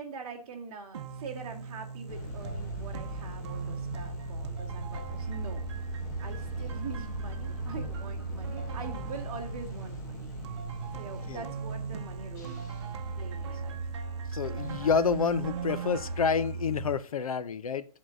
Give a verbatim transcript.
that I can uh, say that I'm happy with earning what I have, all those stuff, all those advantages. No, I still need money. I want money. I will always want money. So okay. That's what the money role play in my life. So you're the one who prefers crying in her Ferrari, right?